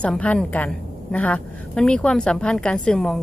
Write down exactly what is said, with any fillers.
สัมพันธ์กันนะคะมันมีความสัมพันธ์กันซึ่งมอง